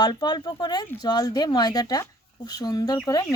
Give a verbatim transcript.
অল্প অল্প করে জল দিয়ে ময়দাটা খুব সুন্দর করে